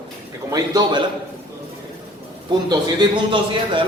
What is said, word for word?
Que como hay dos, ¿verdad? Punto siete y punto siete, ¿verdad?